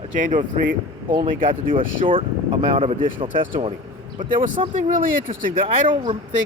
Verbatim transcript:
January three only got to do a short amount of additional testimony. But there was something really interesting that I don't think